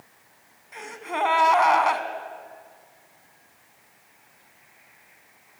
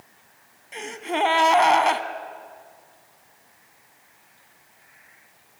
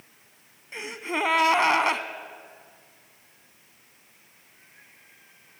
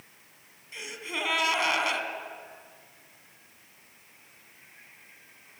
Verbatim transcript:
(no speech)